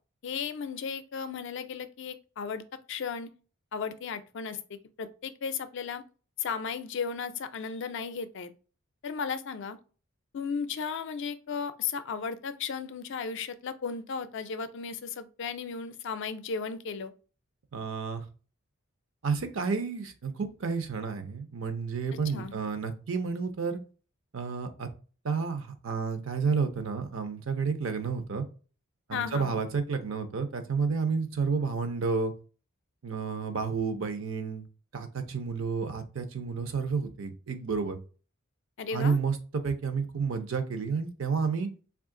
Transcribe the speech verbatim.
हे म्हणजे एक अ, म्हणायला गेलं की एक आवडता क्षण, आवडती आठवण असते, की प्रत्येक वेळेस आपल्याला सामायिक जेवणाचा आनंद नाही घेता येत. तर मला सांगा, तुमच्या म्हणजे एक अ, असा आवडता क्षण तुमच्या आयुष्यातला कोणता होता, जेव्हा तुम्ही असं सगळ्यांनी मिळून सामायिक जेवण केलं? अ, असे काही खूप काही क्षण आहे. म्हणजे पण अच्छा. अ, नक्की म्हणू तर अ, आत्ता अ, काय झालं होतं ना, आमच्याकडे एक लग्न होतं. हां, आमच्या हां. भावाचं एक लग्न होतं. त्याच्यामध्ये आम्ही सर्व भावंड, अ, भाऊ, बहीण, काकाची मुलं, आत्याची मुलं सर्व होते एक बरोबर. अरे आणि वाह! मस्तपैकी आम्ही खूप मज्जा केली आणि तेव्हा आम्ही